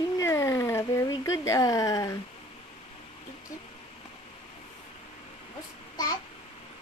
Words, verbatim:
Yeah, very good. Uh.